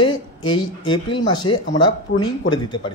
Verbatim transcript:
এই এপ্রিল মাসে আমরা প্রুনিং করে দিতে পারি।